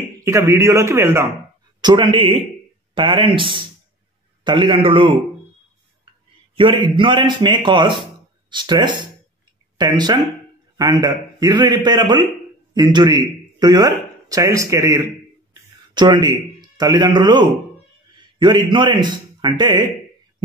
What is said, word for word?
ఇక వీడియోలోకి వెళ్దాం. చూడండి, పేరెంట్స్ తల్లిదండ్రులు. Your ignorance may cause stress, tension and irreparable injury to your child's career. చూడండి, తల్లిదండ్రులు. యువర్ ఇగ్నోరెన్స్ అంటే